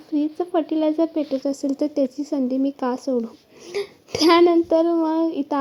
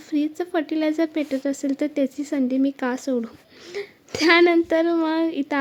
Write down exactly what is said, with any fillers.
फ्रीजचं फर्टिलायझर पेटत असेल तर त्याची संधी मी का सोडू. त्यानंतर मग इथं